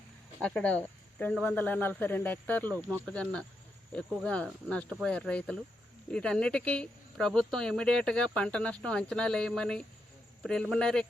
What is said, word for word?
అక్కడ రెండు వందల నలభై రెండు హెక్టార్లు మొక్కజొన్న ఎక్కువగా నష్టపోయారు రైతులు. వీటన్నిటికీ ప్రభుత్వం ఇమీడియట్గా పంట నష్టం అంచనాలు వేయమని, ప్రిలిమినరీ